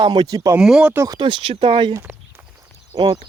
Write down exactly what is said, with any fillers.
Само, типа, мото хтось читає. От.